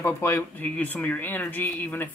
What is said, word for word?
play to use some of your energy, even if